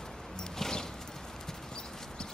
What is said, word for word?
(no speech)